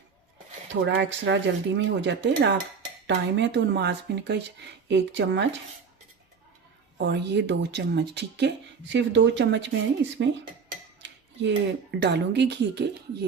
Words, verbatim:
थोड़ा एक्स्ट्रा जल्दी में हो जाते, रात टाइम है तो नमाज पढ़ने का एक चम्मच और ये दो चम्मच, ठीक है। सिर्फ दो चम्मच में इसमें ये डालूंगी घी के। ये